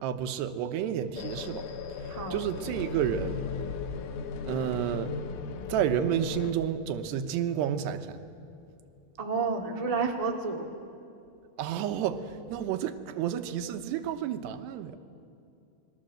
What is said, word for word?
啊，不是，我给你点提示吧，就好，是这一个人，呃，在人们心中总是金光闪闪。哦，如来佛祖。哦，那我这我这提示直接告诉你答案了呀。